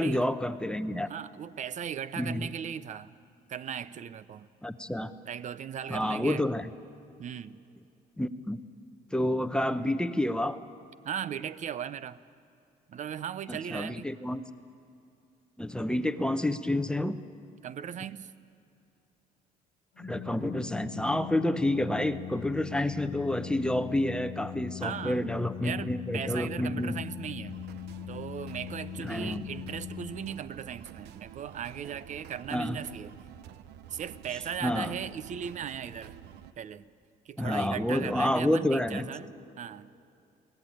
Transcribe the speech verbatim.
Job करते रहेंगे यार। हाँ, वो पैसा इकट्ठा करने के हम्म, लिए ही था, करना है एक्चुअली मेरे को, अच्छा। लाइक दो तीन साल कर हाँ वो लेंगे। तो है। हम्म। हम्म, तो का बीटेक किए हो आप? हाँ, बीटेक किया हुआ है मेरा, मतलब हाँ वही चल ही अच्छा रहा है अभी। बीटेक कौन अच्छा बीटेक कौन सी स्ट्रीम से हो? Computer science. कंप्यूटर साइंस, हाँ फिर तो ठीक है भाई। कंप्यूटर साइंस में तो अच्छी जॉब भी है, काफी सॉफ्टवेयर हाँ यार, डेवलपमेंट में पैसा इधर डेवलपमेंट कंप्यूटर में। साइंस में ही है, तो मेरे को एक्चुअली हाँ इंटरेस्ट कुछ भी नहीं कंप्यूटर साइंस में, मेरे को आगे जाके करना हाँ बिजनेस ही है। सिर्फ पैसा ज़्यादा है हाँ इसीलिए मैं आया इधर पहले, कि थोड़ा हाँ, इकट्ठा वो तो कर हाँ लेते हैं वो अपन तो तीन है। चार साल। हाँ।